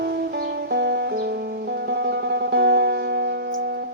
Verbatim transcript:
(no speech)